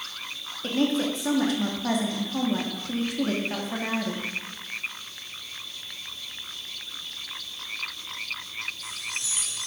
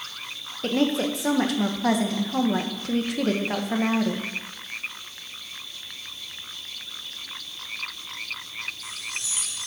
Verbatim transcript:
It makes it so much more pleasant and homelike to be treated without formality.